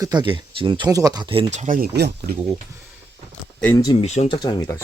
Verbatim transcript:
깨끗하게 지금 청소가 다 된 차량이고요. 그리고 엔진 미션 짝짱입니다.